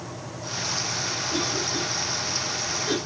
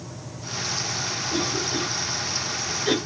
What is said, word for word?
(no speech)